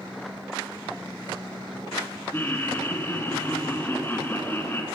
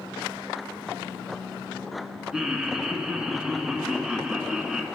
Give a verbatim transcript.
(no speech)